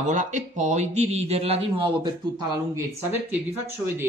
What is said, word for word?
e poi dividerla di nuovo per tutta la lunghezza, perché vi faccio vedere